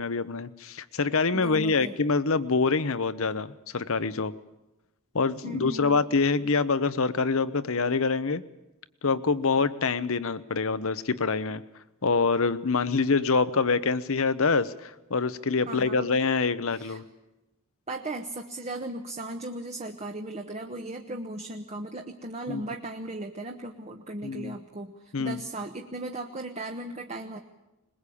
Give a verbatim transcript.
अभी अपने सरकारी में वही दोनों है के। कि मतलब बोरिंग है बहुत ज्यादा सरकारी जॉब। और दूसरा हम्म। बात यह है कि आप अगर सरकारी जॉब का तैयारी करेंगे तो आपको बहुत टाइम देना पड़ेगा मतलब इसकी पढ़ाई में। और मान लीजिए जॉब का वैकेंसी है दस और उसके लिए हाँ अप्लाई कर हाँ। रहे हैं एक लाख लोग। पता है सबसे ज्यादा नुकसान जो मुझे सरकारी में लग रहा है वो ये है प्रमोशन का, मतलब इतना लंबा हम्म टाइम ले लेते हैं ना प्रमोट करने के लिए हम्म आपको। हम्म दस साल इतने में तो आपका रिटायरमेंट का टाइम